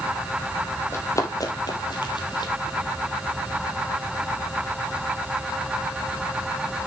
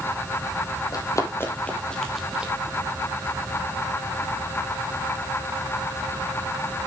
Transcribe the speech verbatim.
(no speech)